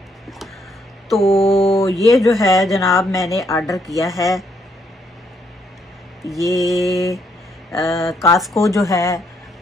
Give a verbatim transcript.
तो ये जो है जनाब मैंने ऑर्डर किया है, ये कास्को जो है